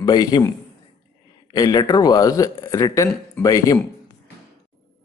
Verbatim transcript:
by him. A letter was written by him.